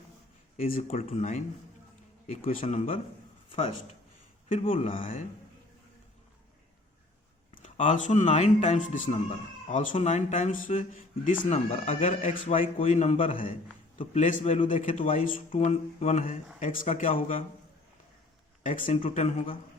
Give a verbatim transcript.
Is equal to nine, equation number first. फिर बोल रहा है also nine times this number, also nine times this number. अगर x Y कोई number है तो प्लेस वैल्यू देखे तो वाई टू वन वन है, एक्स का क्या होगा, एक्स इंटू टेन होगा।